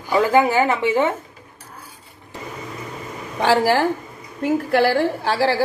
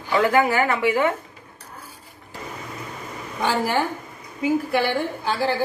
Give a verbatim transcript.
அவ்வளோதாங்க. நம்ம இதோ பாருங்க, பிங்க் கலரு அகரக